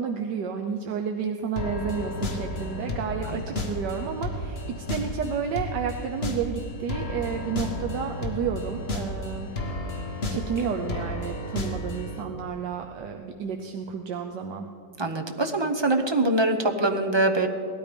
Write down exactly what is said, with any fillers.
gülüyor. Hani hiç öyle bir insana benzemiyorsun şeklinde. Gayet açık duruyorum ama içten içe böyle ayaklarımın geri gittiği bir noktada oluyorum. Çekiniyorum yani tanımadığım insanlarla bir iletişim kuracağım zaman. Anladım. O zaman sana bütün bunların toplamında ve